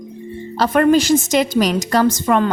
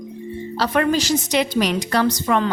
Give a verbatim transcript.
Affirmation statement comes from